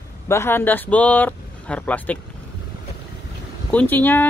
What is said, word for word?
Bahan dashboard hard plastik. Kuncinya